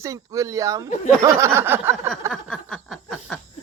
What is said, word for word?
Saint William.